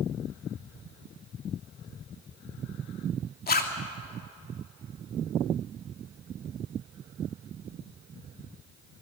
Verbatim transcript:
(no speech)